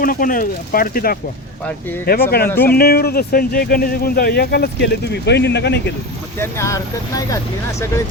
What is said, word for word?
कोण कोण पार्टी दाखवा पार्टी हे बघा ना डुमणे विरुद्ध संजय गणेश गुंजाळ एकालाच केले तुम्ही बहिणींना का नाही केलं? मग त्यांनी हरकत नाही घातली ना सगळे